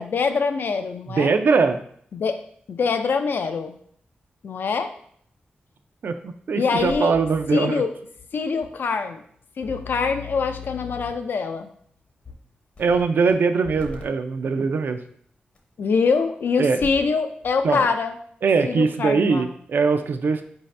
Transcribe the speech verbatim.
Dedramero, não é? Dedra? De, Dedramero, não é? Eu não sei e se aí, já falaram o nome dela. Círio Carne. Círio Carne, eu acho que é o namorado dela. É, o nome dela é Dedra mesmo. É, o nome dela é Dedra mesmo. Viu? E o é. Círio é o tá. cara. É, Círio que isso Carne, daí lá. É os que os dois